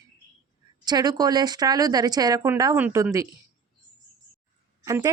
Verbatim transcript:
చెడు కొలెస్ట్రాల్ దరిచేరకుండా ఉంటుంది. అంతే